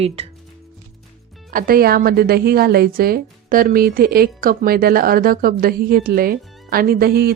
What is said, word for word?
मीठ. आता यामध्ये दही घालायचे. तर मी इथे एक कप मैद्याला अर्धा कप दही घेतले आणि दही